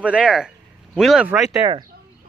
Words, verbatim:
Over there. We live right there.